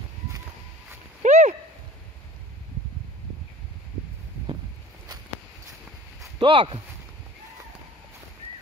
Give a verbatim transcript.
Toca!